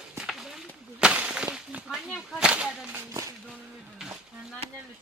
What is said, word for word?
Annem kaç yerden değiştirdi onun yüzünden. Yani annem